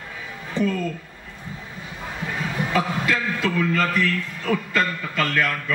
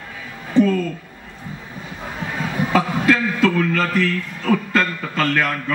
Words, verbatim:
को अत्यंत उन्नति, अत्यंत कल्याण